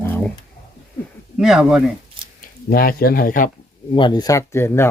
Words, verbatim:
เอาเนี่ยบ่นี่ยาเขียนให้ครับวันนี้ชัดเจนแล้ว